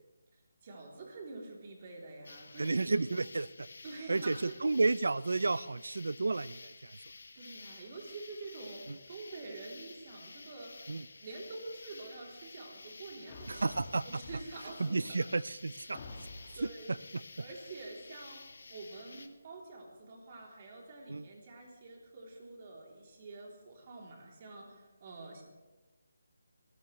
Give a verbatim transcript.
饺子肯定是必备的呀，肯定是必备的，对，而且是东北饺子要好吃的多了，应该这样说。对呀，尤其是这种东北人，你想这个连冬至都要吃饺子，过年不吃饺子，必须要吃饺子。对，而且像我们包饺子的话，还要在里面加一些特殊的一些符号嘛，像呃。